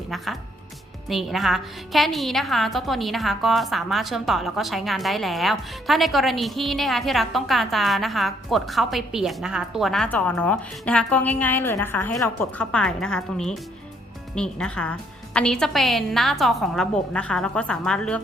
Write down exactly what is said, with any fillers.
นะคะนี่นะคะแค่นี้นะคะเจ้าตัวนี้นะคะก็สามารถเชื่อมต่อแล้วก็ใช้งานได้แล้วถ้าในกรณีที่นะคะที่รักต้องการจะนะคะกดเข้าไปเปลี่ยนนะคะตัวหน้าจอเนาะนะคะก็ง่ายๆเลยนะคะให้เรากดเข้าไปนะคะตรงนี้นี่นะคะอันนี้จะเป็นหน้าจอของระบบนะคะแล้วก็สามารถเลือก